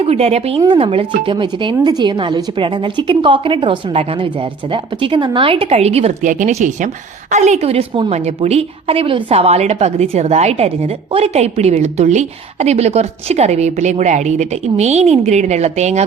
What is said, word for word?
കൂട്ടുകാരെ, അപ്പോൾ ഇന്ന് നമ്മൾ ചിക്കൻ വെച്ചിട്ട് എന്ത് ചെയ്യുമെന്ന് ആലോചിച്ചപ്പോഴാണ് എന്നാൽ ചിക്കൻ കോക്കനട്ട് റോസ്റ്റ് ഉണ്ടാക്കാമെന്ന് വിചാരിച്ചത്. അപ്പോൾ ചിക്കൻ നന്നായിട്ട് കഴുകി വൃത്തിയാക്കിയതിന് ശേഷം അതിലേക്ക് ഒരു സ്പൂൺ മഞ്ഞൾപ്പൊടി, അതേപോലെ ഒരു സവാളയുടെ പകുതി ചെറുതായിട്ട് അരിഞ്ഞത്, ഒരു കൈപ്പിടി വെളുത്തുള്ളി, അതേപോലെ കുറച്ച് കറിവേപ്പിലയും കൂടെ ആഡ് ചെയ്തിട്ട് ഈ മെയിൻ ഇൻഗ്രീഡിയൻ്റ് ഉള്ള തേങ്ങ